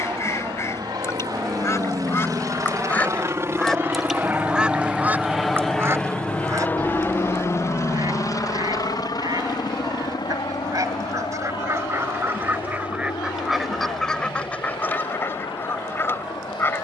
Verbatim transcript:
(no speech)